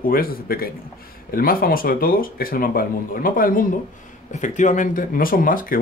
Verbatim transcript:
V S desde pequeño. El más famoso de todos es el mapa del mundo. El mapa del mundo, efectivamente, no son más que